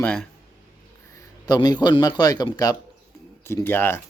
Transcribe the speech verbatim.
มาต้องมีคนมาค่อยกำกับกินยา